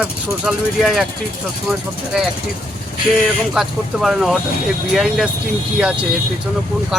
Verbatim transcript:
Social মিডিয়ায় active, সবসময় সব জায়গায় অ্যাক্টিভ, সে এরকম কাজ করতে পারে না। হঠাৎ এই বিহাইন্ড দ্য স্ক্রিন কী আছে, এর পেছনে কোন